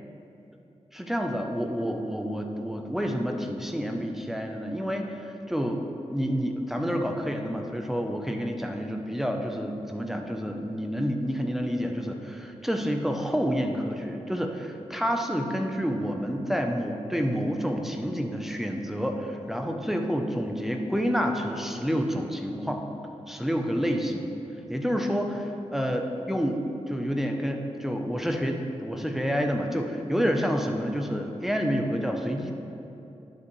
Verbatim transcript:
是这样子啊，我我我我我为什么挺信 M B T I 的呢？因为就你你咱们都是搞科研的嘛，所以说我可以跟你讲一句，就比较就是怎么讲，就是你能理你肯定能理解，就是这是一个后验科学，就是它是根据我们在某对某种情景的选择，然后最后总结归纳成十六种情况，十六个类型，也就是说，呃，用就有点跟就我是学我是学 A I 的嘛，就有点像什么呢？就是 A I 里面有个叫随机